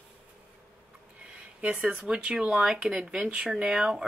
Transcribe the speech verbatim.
It says, would you like an adventure now